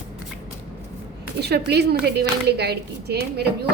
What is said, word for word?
ईश्वर please मुझे divinely guide कीजिए। मेरे व्यूअर्स